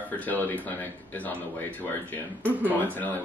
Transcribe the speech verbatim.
fertility clinic is on the way to our gym, mm-hmm. coincidentally